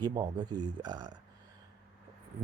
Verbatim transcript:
ที่มองก็คือ